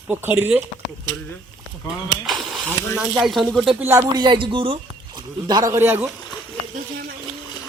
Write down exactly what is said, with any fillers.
पोखरी रे पोखरी रे कोन भाई आगो ना जाई छनी गोटे पिला बुडी जाई गुरु उद्धार करिया को